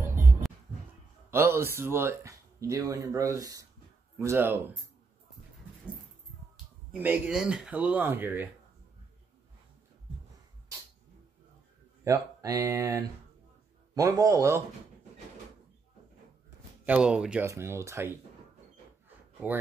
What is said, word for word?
Well, this is what you do when your bros was out. You make it in a little lounge area. Yep, and bowling ball, well, got a little adjustment, a little tight.